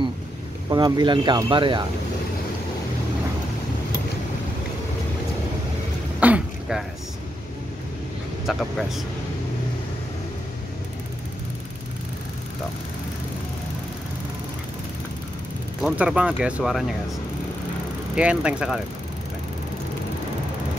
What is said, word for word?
pengambilan gambar ya. Guys, cakep guys. Tuh. Loncer banget guys suaranya guys. Dia enteng sekali.